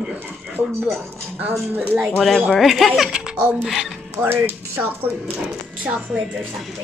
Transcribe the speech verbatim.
Um, like whatever, like um, or chocolate, chocolate or something.